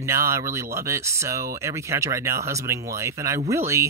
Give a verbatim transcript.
Now I really love it, so every character right now, husband and wife, and I really